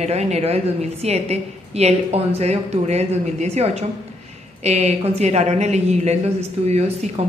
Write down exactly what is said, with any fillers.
primero de enero del dos mil siete y el once de octubre del dos mil dieciocho. Eh, consideraron elegibles los estudios psicomotrices